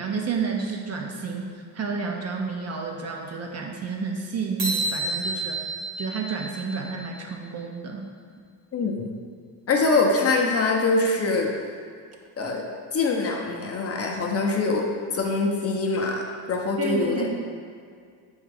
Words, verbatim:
然后他现在就是转型，他有两张民谣的专，我觉得感情也很细腻，反正就是觉得他转型转得蛮成功的。嗯，而且我有看他就是呃近两年来好像是有增肌嘛，然后就有点